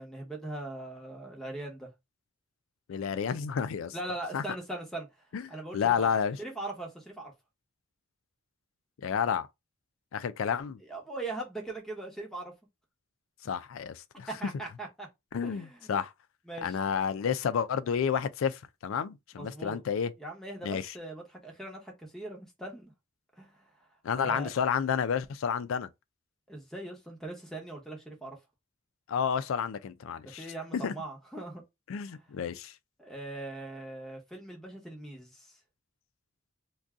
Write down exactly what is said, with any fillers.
نهبدها العريان ده. العريان يا لا لا لا، استنى استنى استنى، انا بقول لا لا لا شريف عرفه يا اسطى، شريف عرفه يا جدع. اخر كلام يا ابويا، هبده كده كده شريف عرفه. صح يا اسطى. صح. ماشي انا لسه برضو ايه واحد صفر تمام، عشان بس تبقى انت مظبوط ايه. يا عم، اهدى بس، ماشي. بضحك اخيرا اضحك كثيرا، استنى. انا اللي عندي آه. سؤال، عندي انا يا باشا، السؤال عندي انا. ازاي يا اسطى؟ انت لسه سألني وقلت لك شريف عرفه. اه اه السؤال عندك انت، يا في ايه يا معلش. عم طماع. ماشي. آه، فيلم الباشا تلميذ.